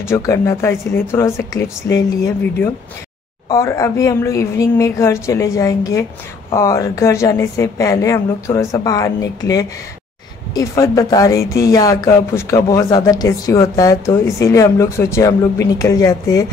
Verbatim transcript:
जो करना था, इसीलिए थोड़ा सा क्लिप्स ले लिए वीडियो। और अभी हम लोग इवनिंग में घर चले जाएंगे और घर जाने से पहले हम लोग थोड़ा सा बाहर निकले। इफ़त बता रही थी यहाँ का पुचका बहुत ज़्यादा टेस्टी होता है, तो इसीलिए हम लोग सोचे हम लोग भी निकल जाते हैं।